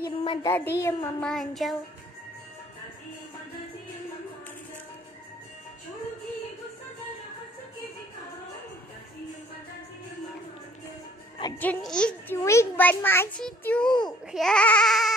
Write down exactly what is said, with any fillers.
Madadi and Mama Angel. Arjun is doing but Machi too. Yeah.